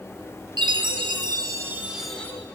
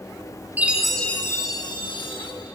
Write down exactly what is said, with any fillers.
(no speech)